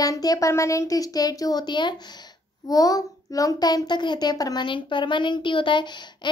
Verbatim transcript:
जानते हैं permanent state जो होती है वो लॉन्ग टाइम तक रहते हैं, परमानेंट परमानेंट ही होता है।